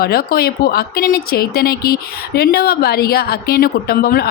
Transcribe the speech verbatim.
మరొక వైపు అక్కినేని చైతన్యకి రెండవ భారీగా అక్కినేని కుటుంబంలో